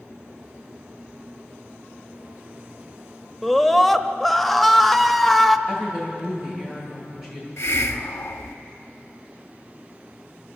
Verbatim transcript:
Everybody move the area.